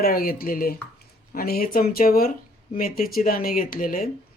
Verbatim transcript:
डाळ घेतलेली आहे आणि हे चमच्यावर मेथीचे दाणे घेतलेले आहेत.